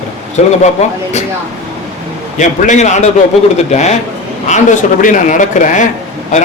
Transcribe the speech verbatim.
சொல்லுங்க பாப்போம். என் பிள்ளைங்களை ஆண்டவர்கிட்ட ஒப்பு கொடுத்துட்டேன், ஆண்டவர் சொல்றபடி நான் நடக்கிறேன்.